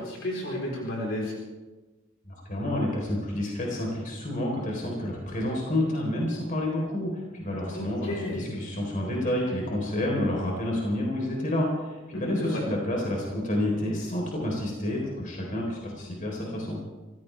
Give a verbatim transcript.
Participer sans les mettre mal à l'aise? Alors clairement, les personnes plus discrètes s'impliquent souvent quand elles sentent que leur présence compte, hein, même sans parler beaucoup. Puis bah, alors sinon, OK, relancer une discussion sur un détail qui les concerne ou leur rappeler un souvenir où ils étaient là. Puis bah, mmh, laisse c'est aussi vrai. de la place à la spontanéité sans trop insister pour que chacun puisse participer à sa façon.